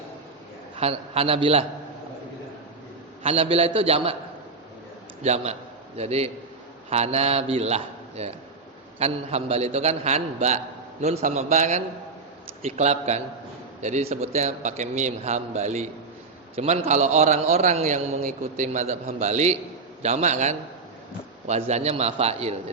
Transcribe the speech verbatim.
Hanabilah. Hanabilah itu jamak. Jamak. Jadi Hanabilah ya. Kan Hambali itu kan Hanba. Nun sama ba kan iklab kan. Jadi sebutnya pakai mim Hambali. Cuman kalau orang-orang yang mengikuti mazhab Hambali jamak kan, wazannya mafa'il.